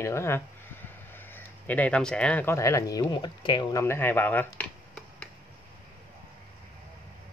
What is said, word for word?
nữa ha. Thì đây Tâm sẽ có thể là nhiễu một ít keo năm để hai vào ha.